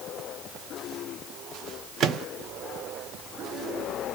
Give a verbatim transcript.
(no speech)